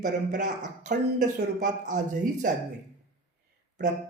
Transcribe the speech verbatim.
परंपरा अखंड स्वरूपात आजही चालू आहे. प्र